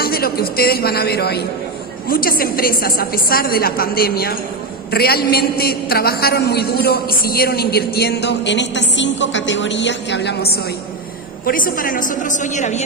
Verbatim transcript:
de lo que ustedes van a ver hoy. Muchas empresas, a pesar de la pandemia, realmente trabajaron muy duro y siguieron invirtiendo en estas cinco categorías que hablamos hoy. Por eso para nosotros hoy era bien